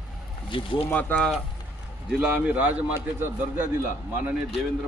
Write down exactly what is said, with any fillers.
जी गोमाता जिला आम्ही राजमातेचा दर्जा दिला माननीय देवेंद्र